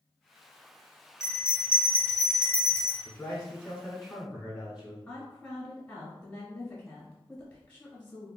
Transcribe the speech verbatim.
The flight details had a charm for her, Dalju. I crowded out the Magnificat with a picture of Zulu.